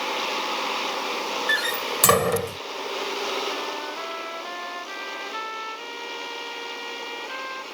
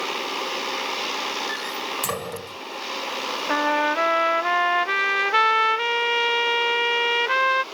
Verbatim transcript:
(no speech)